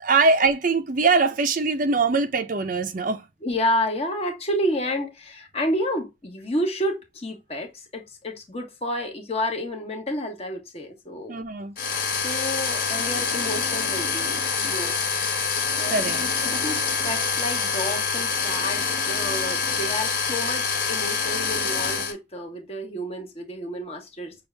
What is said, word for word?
I I think we are officially the normal pet owners now. Yeah, yeah, actually, and and yeah, you should keep pets. It's it's good for your even mental health, I would say. So Hmm. so and your emotional well-being. Both. Correct. And because pets like dogs and cats, uh, they are so much emotionally involved with uh, with the humans, with the human masters.